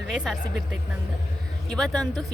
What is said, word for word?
Always R C B ಇರ್ತೈತೆ ನಂದು. ಇವತ್ತಂತೂ